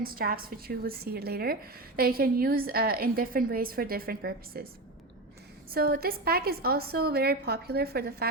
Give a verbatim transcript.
straps, which you will see later, that you can use uh, in different ways for different purposes. So this pack is also very popular for the fact